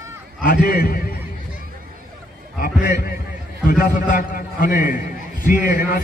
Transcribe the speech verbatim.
આજે આપણે પ્રજાસત્તાક અને સીએ એના